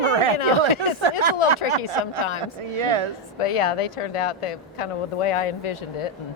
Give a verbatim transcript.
You know, it's, it's a little tricky sometimes. Yes. But yeah, they turned out they kind of the way I envisioned it. And